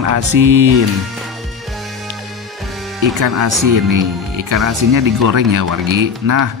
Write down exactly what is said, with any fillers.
asin. Ikan asin nih, ikan asinnya digoreng ya wargi. Nah,